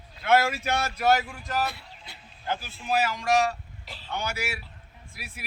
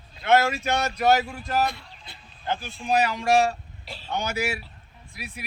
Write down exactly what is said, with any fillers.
জয় হরিচাঁদ, জয় গুরুচাঁদ। এত সময় আমরা আমাদের শ্রী শ্রী